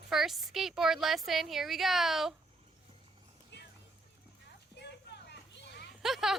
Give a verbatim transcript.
First skateboard lesson, here we go.